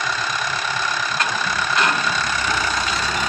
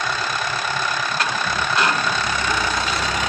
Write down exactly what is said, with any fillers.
(no speech)